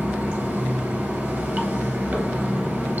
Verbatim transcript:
(no speech)